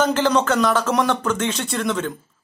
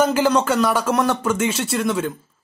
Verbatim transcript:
എന്തെങ്കിലുമൊക്കെ നടക്കുമെന്ന് പ്രതീക്ഷിച്ചിരുന്നവരും